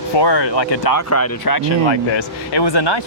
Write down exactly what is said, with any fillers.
for like a dark ride attraction mm. like this. It was a nice